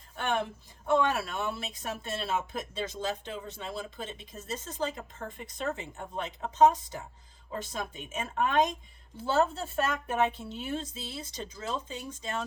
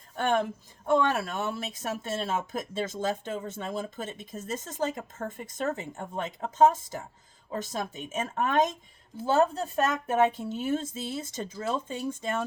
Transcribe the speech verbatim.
Um, oh, I don't know, I'll make something and I'll put, there's leftovers and I want to put it, because this is like a perfect serving of like a pasta or something. And I love the fact that I can use these to drill things down